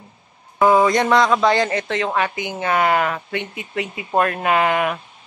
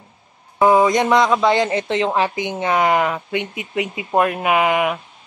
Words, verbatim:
So, yan mga kabayan, ito yung ating uh, twenty twenty-four na